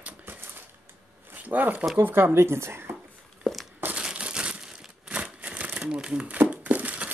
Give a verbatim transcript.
Шла распаковка омлетницы. Смотрим.